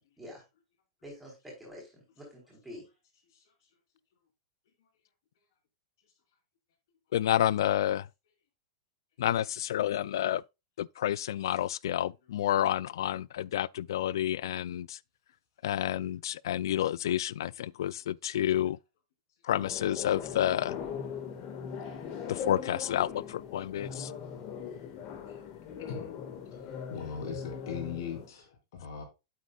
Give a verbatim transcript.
Yeah, based on speculation, looking to be. But not on the, not necessarily on the the pricing model scale, more on on adaptability and and and utilization. I think was the two premises of the the forecasted outlook for Coinbase. Well, is it eighty-eight uh,